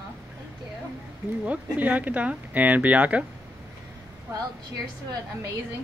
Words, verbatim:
Thank you. You're welcome, Bianca Doc. And Bianca? Well, cheers to an amazing